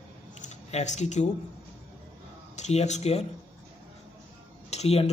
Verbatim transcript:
x की cube three x square three hundred